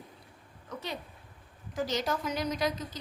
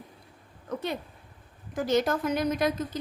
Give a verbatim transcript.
okay, तो rate of hundred metre cube